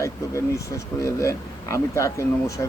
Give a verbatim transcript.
দায়িত্বকে নিঃশেষ করিয়া দেন। আমি তাকে নমস্কার